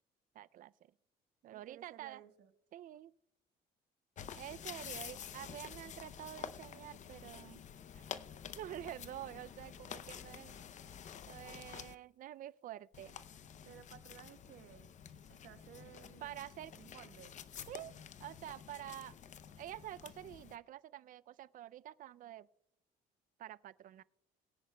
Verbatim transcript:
a clase. Pero ahorita está... Eso. Sí. En serio, a mí me han tratado de enseñar, pero no le doy, o sea, como que no es, no es, no es muy fuerte. Pero patrullaje que se hace... Para hacer... molde. Sí, o sea, para... Ella sabe coser y da clase también de coser, pero ahorita está dando de... para patronar.